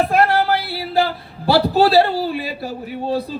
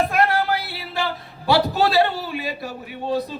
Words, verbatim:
బతుకు తెరువు లేక ఉరివోసు